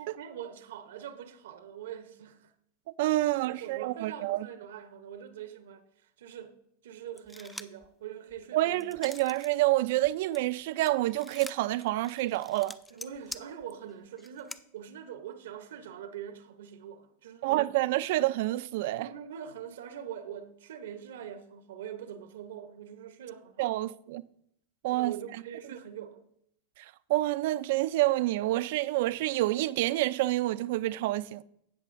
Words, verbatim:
哎，我吵了就不吵了，我也是。嗯，是我我非我了解。常不是那种爱好的，我就贼喜欢，就是就是很喜欢睡觉，我就可以睡我好久。也是很喜欢睡觉，我觉得一没事干，我就可以躺在床上睡着了。对，我也是，而且我很能睡，就是我是那种我只要睡着了，别人吵不醒我，就是那种哇塞，那睡得很死哎，不是很死，而且我我睡眠质量也很好，我也不怎么做梦，我就是睡得很好，笑死！就是我哇塞，就可以睡很久。哇，那真羡慕你。我是我是有一点点声音我就会被吵醒。